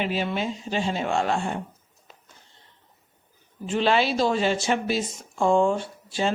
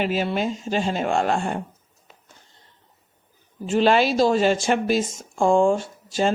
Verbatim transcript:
Medium में रहने वाला है। जुलाई दो हज़ार छब्बीस और